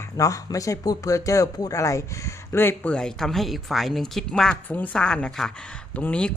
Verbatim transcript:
เนาะไม่ใช่พูดเพ้อเจ้อพูดอะไรเลื่อยเปื่อยทำให้อีกฝ่ายหนึ่งคิดมากฟุ้งซ่านนะคะตรงนี้